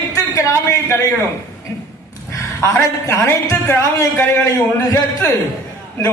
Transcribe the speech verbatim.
அனைத்து கிராமிய கலைகளும் அனைத்து கிராமிய கலைகளையும் ஒன்று சேர்த்து